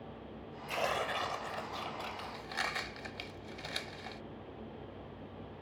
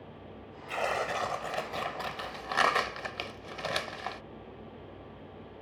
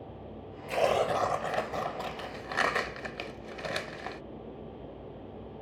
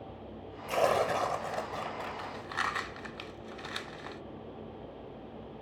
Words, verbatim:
(no speech)